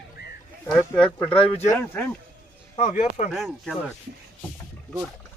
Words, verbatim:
एक pen drive which हाँ we are friends. Good.